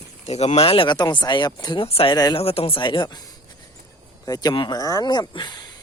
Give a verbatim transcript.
แต่ก็มาแล้วก็ต้องใส่ครับถึงใส่ได้แล้วก็ต้องใส่ด้วยเพื่อจะหมานครับ